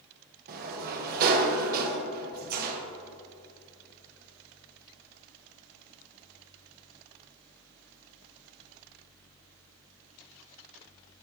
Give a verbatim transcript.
(no speech)